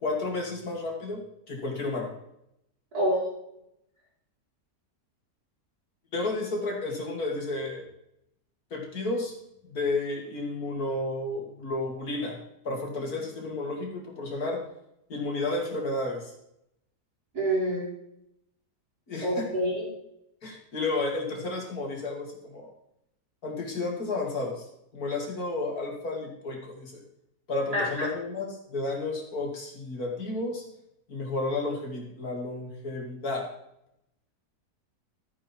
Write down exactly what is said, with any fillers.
cuatro veces más rápido que cualquier humano. Oh. Luego dice otra, el segundo dice péptidos de inmunoglobulina para fortalecer el sistema inmunológico y proporcionar inmunidad a enfermedades. Mm. Okay. Y luego el tercero es como dice algo así como antioxidantes avanzados, como el ácido alfa-lipoico, dice, para proteger Ajá. las células de daños oxidativos y mejorar la longevidad. La longevidad.